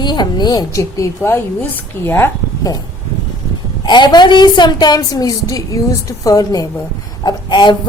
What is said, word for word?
हमने एडजेक्टिव का यूज किया है। Ever is sometimes misused for never. अब एवर